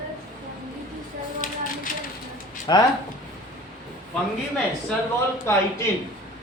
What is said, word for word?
है फंगी में cell wall chitin